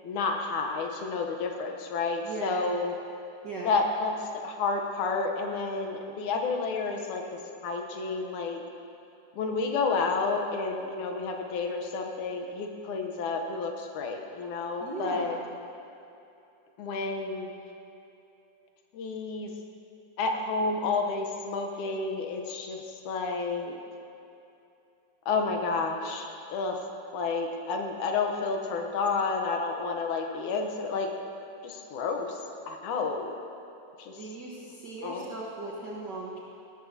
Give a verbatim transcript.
not high to know the difference, right? Yeah. So Yeah. that that's the hard part. And then the other layer is like this hygiene, like when we go out and you know we have a date or something, he cleans up, he looks great, you know, Yeah. but when he's at home all day smoking, it's just like, oh my gosh, ugh, like I'm I don't feel turned on. I don't want to like be intimate, like just gross out. Do Just you see oh. yourself with him long